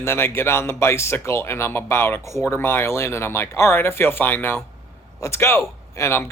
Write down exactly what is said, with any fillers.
And then I get on the bicycle and I'm about a quarter mile in and I'm like, all right, I feel fine now. Let's go. And I'm